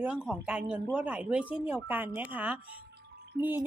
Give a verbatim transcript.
เรื่องของการเงินรั่วไหลด้วยเช่นเดียวกันนะคะมี